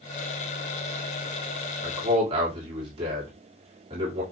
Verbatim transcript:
I called out that he was dead, and at one